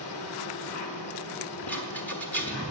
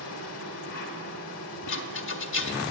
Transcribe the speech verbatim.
(no speech)